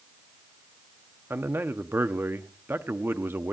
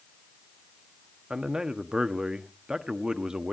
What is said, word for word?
On the night of the burglary, Doctor Wood was aware